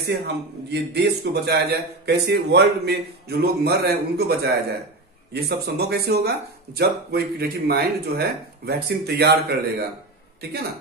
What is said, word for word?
कैसे हम ये देश को बचाया जाए, कैसे वर्ल्ड में जो लोग मर रहे हैं उनको बचाया जाए। ये सब संभव कैसे होगा? जब कोई क्रिएटिव माइंड जो है वैक्सीन तैयार कर लेगा, ठीक है ना।